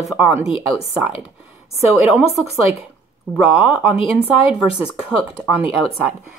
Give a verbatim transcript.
on the outside. So it almost looks like raw on the inside versus cooked on the outside.